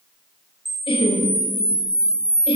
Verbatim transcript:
(no speech)